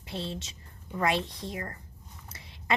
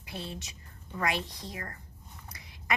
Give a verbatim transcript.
page right here.